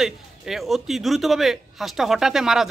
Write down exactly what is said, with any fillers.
অতি দ্রুতভাবে হাঁসটা হঠাৎ মারা যায়।